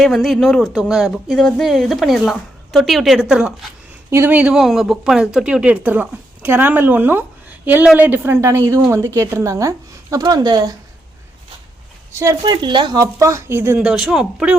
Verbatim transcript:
வந்து இன்னொரு ஒருத்தவங்க புக் இது வந்து இது பண்ணிடலாம், தொட்டி விட்டு எடுத்துடலாம். இதுவும் இதுவும் அவங்க புக் பண்ணது தொட்டி விட்டு எடுத்துடலாம். கெராமல் ஒன்றும் எல்லோலே டிஃப்ரெண்ட்டான இதுவும் வந்து கேட்டிருந்தாங்க. அப்புறம் அந்த ஷெர்பட்டில் அப்பா இது இந்த வருஷம் அப்படி